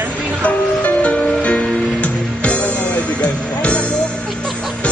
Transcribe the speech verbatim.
Ibigay mo.